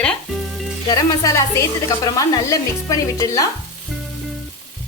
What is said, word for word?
கரம் மசாலா சேர்த்ததுக்கு அப்புறமா நல்லா மிக்ஸ் பண்ணி விட்டுடலாம்.